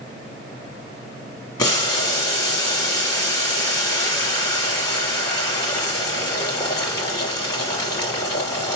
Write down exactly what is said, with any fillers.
(no speech)